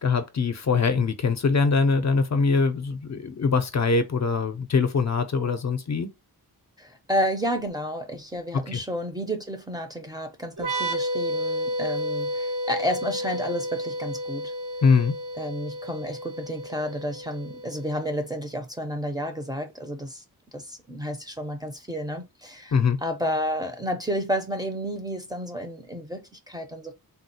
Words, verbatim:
gehabt, die vorher irgendwie kennenzulernen, deine deine Familie, s über Skype oder Telefonate oder sonst wie? Äh, ja, genau. Ich äh, wir hatten Okay. schon Videotelefonate gehabt, ganz, ganz viel geschrieben. Ähm, e erst mal scheint alles wirklich ganz gut. Mhm. Ähm, ich komme echt gut mit denen klar. Dadurch haben also, wir haben ja letztendlich auch zueinander „ja“ gesagt. Also, das das heißt ja schon mal ganz viel, ne? Mhm. Aber natürlich weiß man eben nie, wie es dann so in in Wirklichkeit dann so